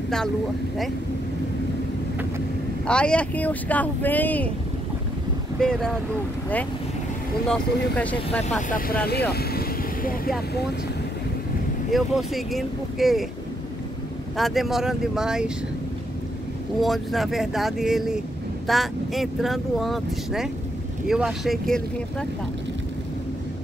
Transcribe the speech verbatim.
da lua, né? Aí aqui os carros vêm beirando, né? O nosso rio que a gente vai passar por ali, ó. Tem aqui a ponte. Eu vou seguindo porque tá demorando demais. O ônibus, na verdade, ele tá entrando antes, né? E eu achei que ele vinha pra cá.